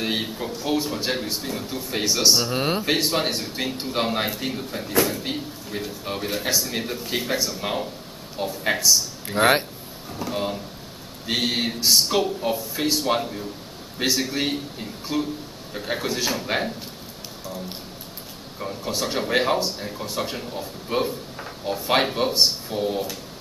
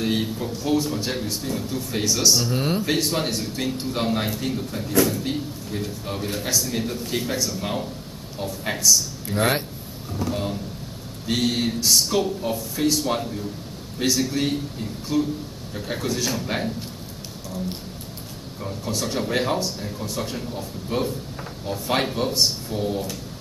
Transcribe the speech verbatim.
The proposed project will split into two phases. Mm-hmm. Phase one is between two thousand nineteen to twenty twenty with, uh, with an estimated capex amount of X. Okay? Right. Um, the scope of phase one will basically include the acquisition of land, um, construction of warehouse, and construction of the berth or five berths for